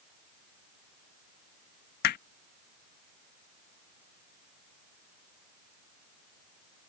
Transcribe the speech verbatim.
(no speech)